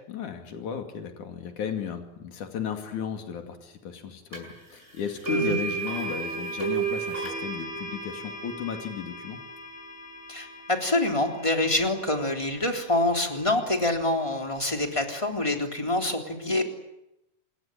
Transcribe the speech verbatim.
Ouais, je vois, OK, d'accord. Il y a quand même eu un une certaine influence de la participation citoyenne. Et est-ce que des régions, bah, elles ont déjà mis en place un système de publication automatique des documents? Absolument. Des régions comme l'Île-de-France ou Nantes également ont lancé des plateformes où les documents sont publiés